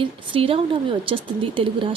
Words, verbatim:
శ్రీరామనవమి వచ్చేస్తుంది తెలుగు రాష్ట్ర